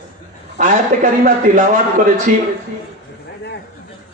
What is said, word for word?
আয়াতে কারিমা তিলাওয়াত করেছি।